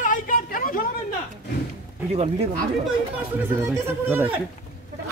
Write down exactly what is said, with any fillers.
I card কেন ঝোলাবেন না? Video call video call. আপনি তো ইনফরমেশন কেসে পড়ে যাবেন।